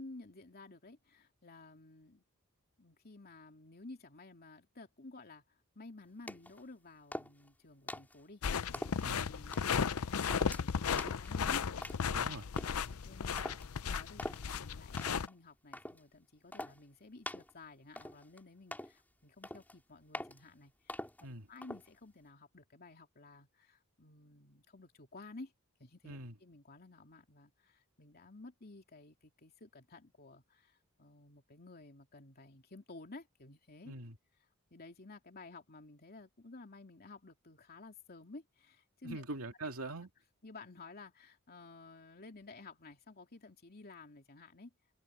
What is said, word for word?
nhận diện ra được đấy là khi mà nếu như chẳng may mà tức là cũng gọi là may mắn mà mình đỗ được vào trường của thành phố đi. Mình học này xong rồi thậm chí có thể là mình sẽ bị trượt dài chẳng hạn, hoặc là lên đấy mình mình không theo kịp mọi người chẳng hạn này. Ừ. Mãi mình sẽ không thể nào học được cái bài học là um, không được chủ quan ấy, kiểu như thế. Ừ. Khi mình quá là ngạo mạn và mình đã mất đi cái cái cái sự cẩn thận của uh, một cái người mà cần phải khiêm tốn đấy, kiểu như thế. Ừ. Thì đấy chính là cái bài học mà mình thấy là cũng rất là may mình đã học được từ khá là sớm ấy. Chứ ừ, công nhận khá là sớm. Như bạn nói là uh, lên đến đại học này, xong có khi thậm chí đi làm này chẳng hạn ấy,